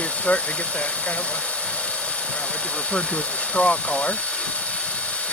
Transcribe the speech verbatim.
It's starting to get that kind of a, uh, what you refer to as a straw color.